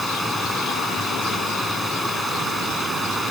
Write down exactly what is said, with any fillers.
(no speech)